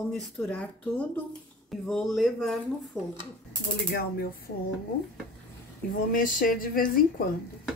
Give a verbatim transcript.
Vou misturar tudo e vou levar no fogo. Vou ligar o meu fogo e vou mexer de vez em quando.